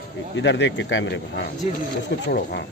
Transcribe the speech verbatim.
इधर देख के कैमरे पे। हाँ जी जी, उसको छोड़ो। हाँ